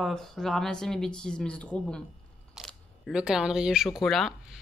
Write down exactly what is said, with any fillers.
Oh, j'ai ramassé mes bêtises, mais c'est trop bon. Le calendrier chocolat.